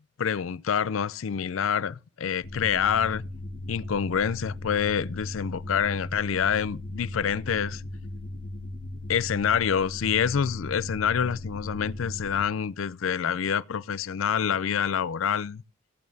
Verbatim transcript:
preguntar, no asimilar, eh, crear incongruencias puede desembocar en realidad en diferentes escenarios y esos escenarios lastimosamente se dan desde la vida profesional, la vida laboral